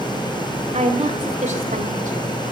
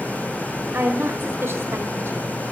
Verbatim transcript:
I am not suspicious by nature.